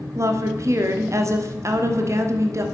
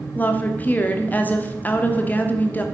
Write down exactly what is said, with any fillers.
Lawford peered, as if out of a gathering